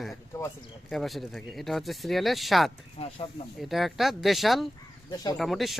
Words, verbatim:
Capacity থাকে। এটা হচ্ছে সিরিয়ালের সাত, এটা একটা দেশাল মোটামুটি